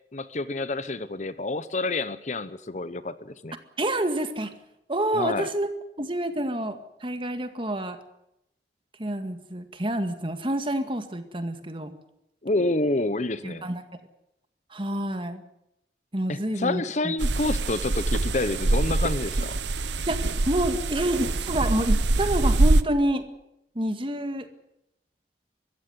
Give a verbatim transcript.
ま、記憶に新しいとこで言えば、オーストラリアのケアンズすごい良かったですね。ケアンズですか？おお、はい。私の初めての海外旅行は、ケアンズケアンズっていうのはサンシャインコースト行ったんですけど、おおおお、いいですね。いっしゅうかんだけ。はい。でもえ、サン随分シャインコーストちょっと聞きたいです。どんな感じでした？いや、もう、えー、いつだ、もう行ったのが本当ににじゅう